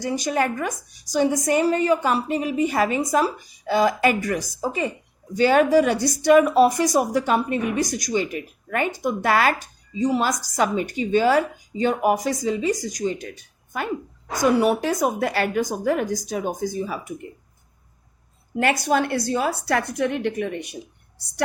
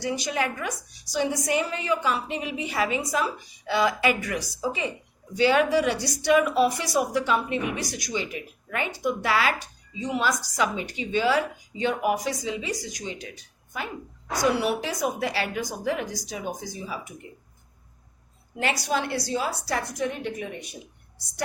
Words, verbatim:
residential address. So in the same way, your company will be having some uh, address, okay, where the registered office of the company will be situated, right? So that you must submit, ki where your office will be situated. Fine. So notice of the address of the registered office you have to give. Next one is your statutory declaration.